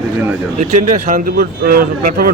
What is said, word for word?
বিভিন্ন জায়গায়। এই ট্রেনটা শান্তিপুর প্ল্যাটফর্মে